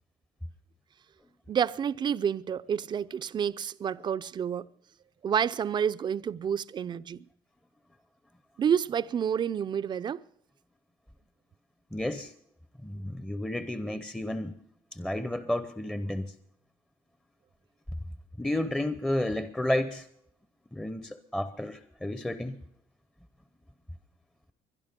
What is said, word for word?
Definitely winter. It's like it makes workout slower, while summer is going to boost energy. Do you sweat more in humid weather? Yes, mm, humidity makes even light workout feel intense. Do you drink uh, electrolytes drinks after heavy sweating?